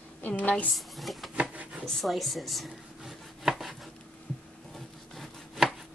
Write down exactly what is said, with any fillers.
in nice thick slices.